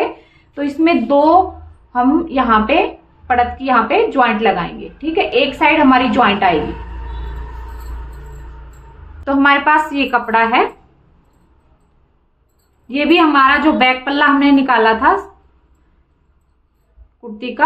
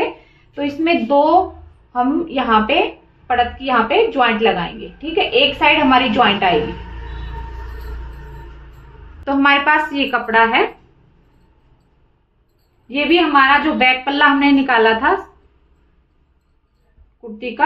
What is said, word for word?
तो इसमें दो हम यहाँ पे परत की यहाँ पे ज्वाइंट लगाएंगे। ठीक है, एक साइड हमारी ज्वाइंट आएगी। तो हमारे पास ये कपड़ा है, ये भी हमारा जो बैक पल्ला हमने निकाला था कुर्ती का